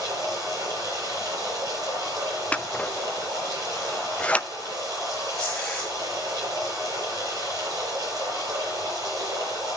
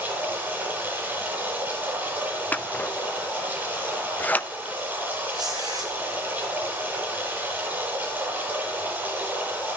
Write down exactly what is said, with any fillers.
(no speech)